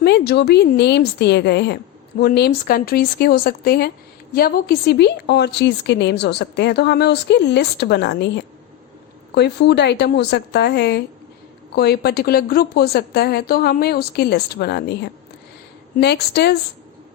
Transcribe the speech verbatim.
में जो भी नेम्स दिए गए हैं वो नेम्स कंट्रीज़ के हो सकते हैं या वो किसी भी और चीज़ के नेम्स हो सकते हैं, तो हमें उसकी लिस्ट बनानी है। कोई फूड आइटम हो सकता है, कोई पर्टिकुलर ग्रुप हो सकता है, तो हमें उसकी लिस्ट बनानी है। Next is